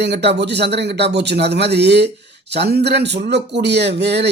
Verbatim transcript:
கிட்டா போச்சு, சந்திரன் கிட்டா போச்சுன்னு. அது மாதிரி சந்திரன் சொல்லக்கூடிய வேலை